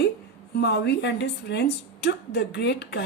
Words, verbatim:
Maui and his friends took the great kite